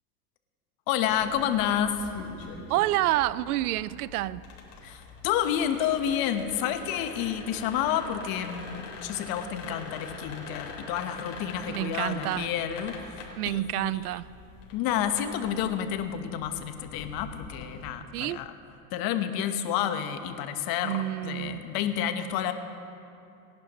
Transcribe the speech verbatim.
Hola, ¿cómo andás? Hola, muy bien, ¿tú qué tal? Todo bien, todo bien. ¿Sabes qué? Y te llamaba porque yo sé que a vos te encanta el skincare y todas las rutinas de Me cuidado de la encanta, piel. me encanta. Y nada, siento que me tengo que meter un poquito más en este tema porque nada, ¿Sí? para tener mi piel suave y parecer Mm, de veinte años toda la